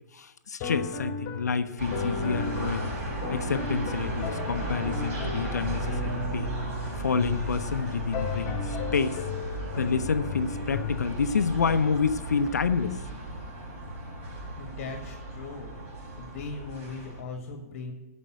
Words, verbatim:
Stress, I think life feels easier when acceptance reduces, comparison creates unnecessary pain. Falling person living brings space. The lesson feels practical. This is why movies feel timeless. That's true. These movies also bring